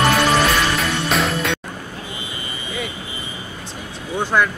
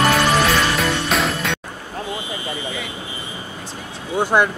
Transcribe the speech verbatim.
वो साइड